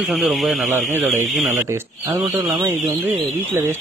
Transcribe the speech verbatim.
வந்து ரொம்பவே நல்லாயிருக்கும். இதோட எக்கு நல்லா டேஸ்ட். அது மட்டும் இல்லாமல் இது வந்து வீட்டில் வேஸ்ட்